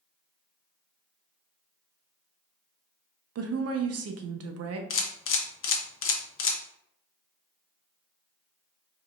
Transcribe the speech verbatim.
But whom are you seeking to break?